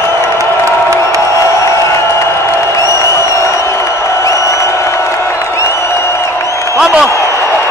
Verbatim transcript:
Vamos.